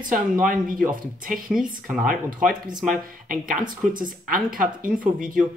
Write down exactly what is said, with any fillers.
Zu einem neuen Video auf dem Technics Kanal und heute gibt es mal ein ganz kurzes Uncut-Info-Video